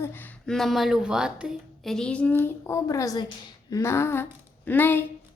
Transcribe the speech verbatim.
намалювати різні образи на най